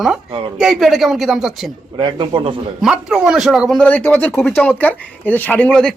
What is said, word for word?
না এই পেয়ারটা কেমন কি দাম চাচ্ছেন? একদম পনেরোশো টাকা, মাত্র পনেরোশো টাকা। বন্ধুরা দেখতে পাচ্ছেন খুবই চমৎকার এই যে শাড়িগুলো